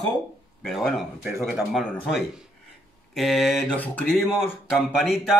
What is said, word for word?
Pero bueno, pienso que tan malo no soy. Eh, nos suscribimos, campanita.